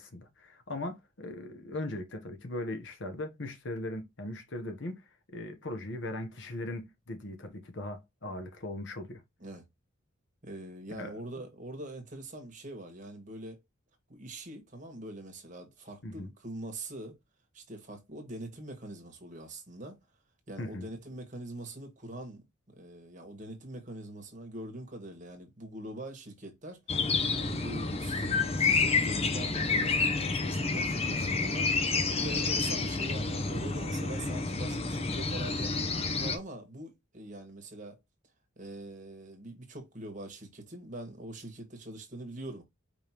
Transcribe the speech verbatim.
aslında. Ama e, öncelikle tabii ki böyle işlerde müşterilerin, yani müşteri dediğim e, projeyi veren kişilerin dediği tabii ki daha ağırlıklı olmuş oluyor. Evet. Ee, yani Evet. orada orada enteresan bir şey var. Yani böyle bu işi tamam böyle mesela Hı farklı hı. kılması işte farklı o denetim mekanizması oluyor aslında. Yani Hı o hı. denetim mekanizmasını kuran e, ya o denetim mekanizmasına gördüğüm kadarıyla yani bu global şirketler bu sürekli üzerinden denetim mekanizmasını gerçekleştiriyorlar. Bir de enteresan bir şey var. Yani orada da mesela sanki başka şirket herhalde var ama bu e, yani mesela ee, bir birçok global şirketin ben o şirkette çalıştığını biliyorum.